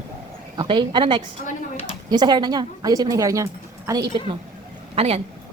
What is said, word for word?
Okay? Ano next? Yung sa hair na niya. Ayusin mo na yung hair niya. Ano yung ipit mo? Ano yan?